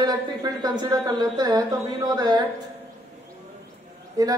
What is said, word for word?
electric field consider कर लेते हैं तो वी नो दैट